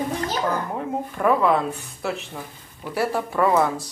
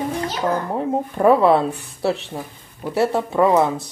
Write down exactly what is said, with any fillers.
По-моему, Прованс. Точно. Вот это Прованс.